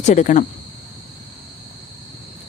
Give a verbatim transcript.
ച്ചെടുക്കണം.